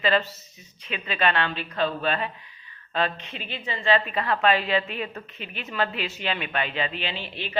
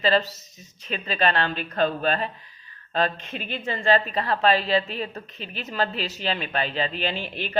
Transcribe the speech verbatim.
तरफ क्षेत्र का नाम लिखा हुआ है। खिरगिज जनजाति कहाँ पाई जाती है, तो खिरगिज मध्य एशिया में पाई जाती है, यानी एक